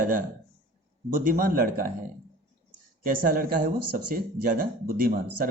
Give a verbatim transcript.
ज़्यादा बुद्धिमान लड़का है। कैसा लड़का है वो? सबसे ज़्यादा बुद्धिमान,